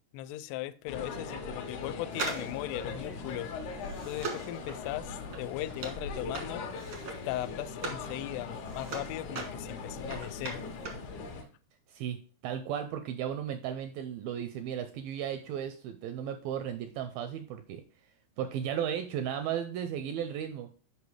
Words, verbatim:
No sé si sabes, pero a veces es como que el cuerpo tiene memoria, los músculos. Entonces después que empezás de vuelta y vas retomando, te adaptás enseguida, más rápido como que si empezaras de cero. Sí, tal cual, porque ya uno mentalmente lo dice, mira, es que yo ya he hecho esto, entonces no me puedo rendir tan fácil porque, porque ya lo he hecho, nada más de seguir el ritmo.